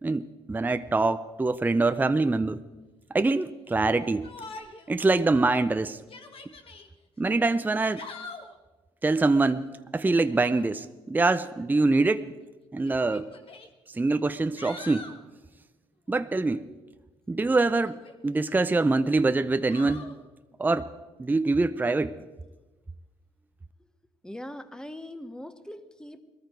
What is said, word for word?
I mean, when I talk to a friend or family member, I gain clarity. It's like the mind rests. Many times when I tell someone, I feel like buying this, they ask, do you need it? And the single question stops me. But tell me, do you ever discuss your monthly budget with anyone? Or do you keep it private? Yeah, I mostly keep